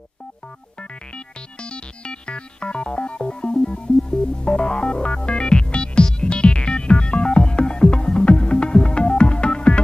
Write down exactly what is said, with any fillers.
(no speech)